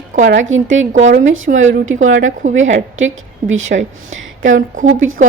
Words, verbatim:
করা, কিন্তু এই গরমের সময় রুটি করাটা খুবই হ্যাট্রিক বিষয়, কারণ খুবই